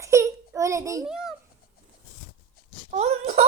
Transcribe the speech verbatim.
Öyle değil. Oğlum